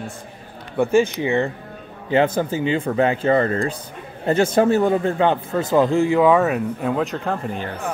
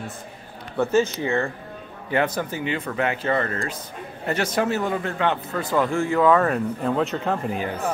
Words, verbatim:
But this year, you have something new for backyarders. And just tell me a little bit about, first of all, who you are and, and what your company is.